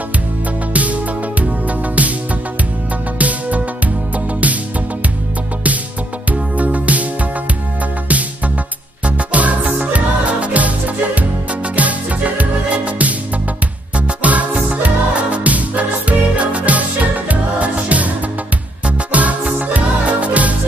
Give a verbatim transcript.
(no speech)